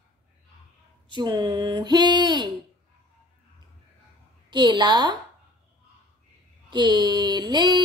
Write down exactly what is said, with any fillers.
चूहे, केला, केले।